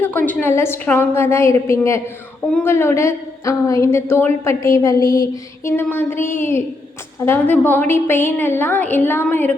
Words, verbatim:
கொஞ்சம் நல்லா ஸ்ட்ராங்காக தான் இருப்பீங்க. உங்களோட இந்த தோள்பட்டை வலி இந்த மாதிரி அதாவது பாடி பெயின் எல்லாம் இல்லாமல் இருக்கும்.